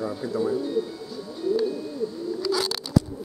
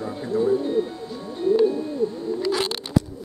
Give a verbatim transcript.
Rapidamente.